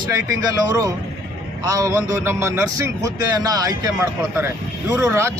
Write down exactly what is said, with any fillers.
Nightingale ಅವರು ಆ ಒಂದು ನಮ್ಮ ನರ್ಸಿಂಗ್ ಹುದ್ದೆಯನ್ನು ಆಯ್ಕೆ ಮಾಡ್ಕೊಳ್ತಾರೆ. ಇವರು ರಾಜ್ಯ